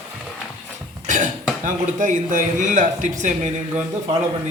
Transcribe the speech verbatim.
நான் கொடுத்த இந்த எல்லா டிப்ஸையும் நீங்கள் வந்து ஃபாலோ பண்ணி